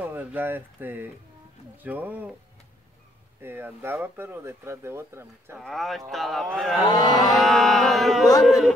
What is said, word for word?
verdad, este, yo eh, andaba pero detrás de otra muchacha. Ah, está la